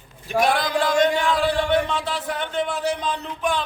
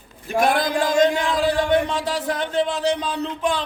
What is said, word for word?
ਜਕਾਰਾ ਬੁਲਾਵੇ ਨਿਹਾਲ ਜਾਵੇ ਮਾਤਾ ਸਾਹਿਬ ਦੇ ਵਾਦੇ ਮਨ ਨੂੰ ਭਾਵੇ।